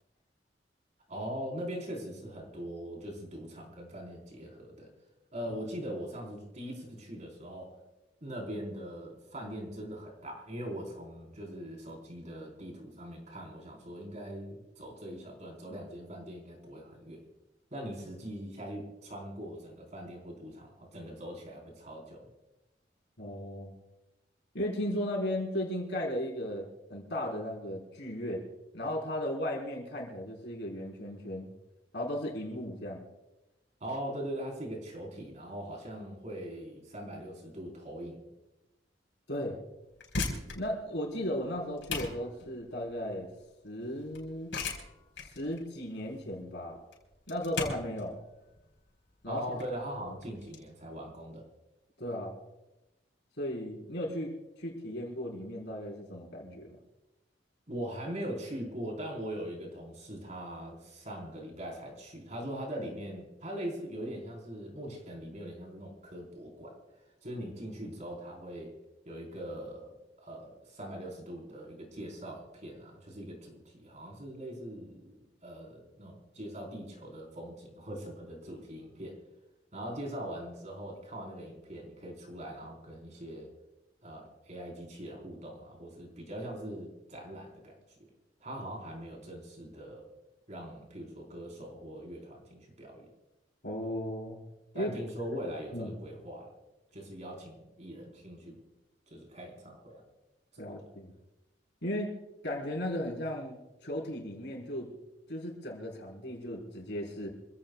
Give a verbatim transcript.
哦，那边确实是很多就是赌场跟饭店结合的。呃，我记得我上次第一次去的时候，那边的饭店真的很大，因为我从就是手机的地图上面看，我想说应该走这一小段，走两间饭店应该不会很远。那你实际下去穿过整个饭店或赌场，整个走起来会超久。哦，因为听说那边最近盖了一个很大的那个剧院，然后它的外面看起来就是一个圆圈圈，然后都是荧幕这样。哦，对对对，它是一个球体，然后好像会三百六十度投影。对，那我记得我那时候去的时候是大概十十几年前吧，那时候都还没有。然后对对，它好像近几年才完工的。对啊，所以你有去去体验过里面大概是什么感觉吗？我还没有去过，但我有一个同事，他上个礼拜才去。他说他在里面，他类似有点像是目前里面有点像是那种科博馆，就是你进去之后，他会有一个呃三百六十度的一个介绍片啊，就是一个主题，好像是类似呃那种介绍地球的风景或什么的主题影片。然后介绍完之后，你看完那个影片，你可以出来，然后跟一些呃 A I 机器人互动啊，或是比较像是展览的感觉。它好像还没有正式的让，譬如说歌手或乐团进去表演。哦，但听说未来有这个规划，嗯、就是邀请艺人进去，就是开演唱会啊。这样子，因为感觉那个很像球体里面就就是整个场地就直接是